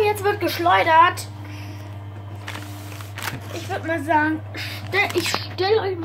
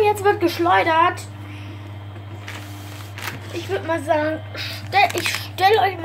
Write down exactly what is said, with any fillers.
Jetzt wird geschleudert. Ich würde mal sagen, stell, ich stelle euch